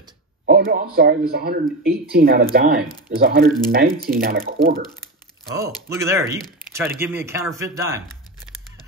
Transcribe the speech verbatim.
Oh, no, I'm sorry. There's one hundred eighteen on a dime. There's one hundred nineteen on a quarter. Oh, look at there. You tried to give me a counterfeit dime.